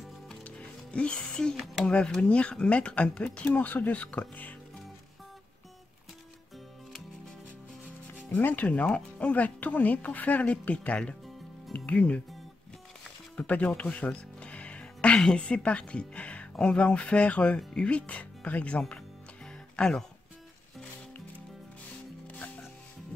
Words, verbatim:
Ici, on va venir mettre un petit morceau de scotch. Et maintenant, on va tourner pour faire les pétales du nœud. Je ne peux pas dire autre chose. Allez, c'est parti. On va en faire euh, huit, par exemple. Alors,